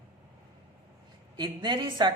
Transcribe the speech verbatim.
ઇજનેરી